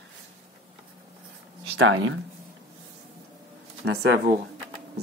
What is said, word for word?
שתיים, נעשה עבור